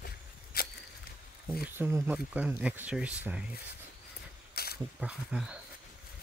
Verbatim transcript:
Kung gusto mo mag-exercise, magpaka